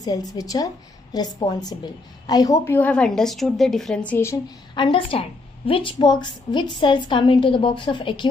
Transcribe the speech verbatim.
cells which are responsible. I hope you have understood the differentiation. Understand which box, which cells come into the box of acute